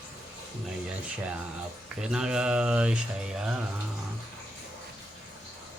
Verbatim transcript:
Ayan siya. Okay na guys. Ayan.